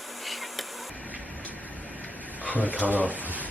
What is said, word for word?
I can't off.